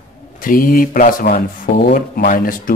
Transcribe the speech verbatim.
three plus one four minus two